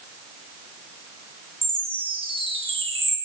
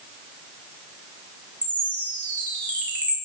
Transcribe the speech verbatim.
(no speech)